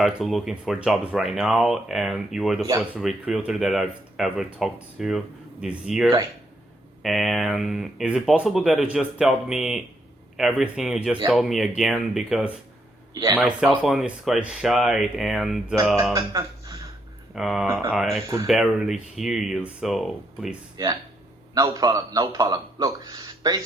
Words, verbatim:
started looking for jobs right now, and you were the yeah. first recruiter that I've ever talked to this year. Right. And is it possible that you just tell me everything you just yeah. told me again, because yeah, my no cell phone is quite shy and um, uh, I could barely hear you, so please. Yeah, no problem, no problem. Look, basically